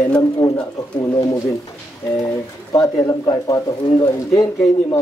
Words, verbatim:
Nam po na kapuno mo bin. Eh, pati alam kay pato hundo intin kay ni